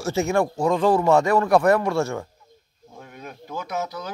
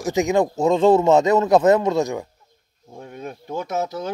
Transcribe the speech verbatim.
Ötekine horoza vurma diye onun kafaya mı vurdu acaba? Doğu tahtaları